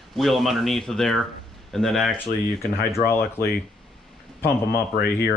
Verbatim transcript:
wheel them underneath of there, and then actually you can hydraulically pump them up right here.